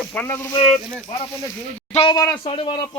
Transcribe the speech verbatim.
पन्नास रुपये बारा पन्नास बारा साडे बारा